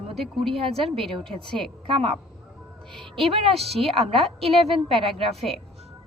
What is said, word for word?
মধ্যে কুড়ি হাজার বেড়ে উঠেছে। Come up. এবার আসছি আমরা ইলেভেন প্যারাগ্রাফে।